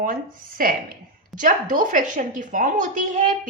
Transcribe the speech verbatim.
Upon seven. जब दो fraction की फॉर्म होती है